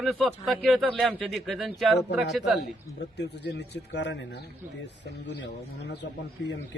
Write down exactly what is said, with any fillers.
स्वतः केळ चालले आमच्या दिक्कत आणि चार द्राक्ष चालली. मृत्यूचं जे निश्चित कारण आहे ना ते समजून यावं म्हणूनच आपण पीएम